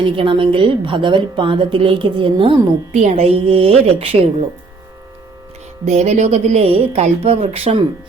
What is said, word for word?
ധ്യാനിക്കണമെങ്കിൽ ഭഗവത് പാദത്തിലേക്ക് ചെന്ന് മുക്തി അടയുകയേ രക്ഷയുള്ളൂ. ദേവലോകത്തിലെ കൽപ്പവൃക്ഷം